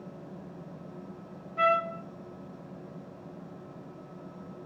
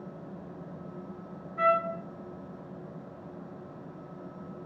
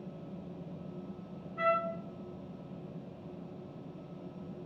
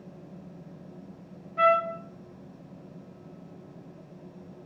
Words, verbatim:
(no speech)